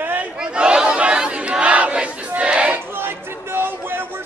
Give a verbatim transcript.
No one in now wish to stay. I'd like to know where we're